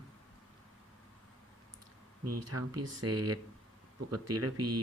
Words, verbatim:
มีทั้งพิเศษปกติและ วี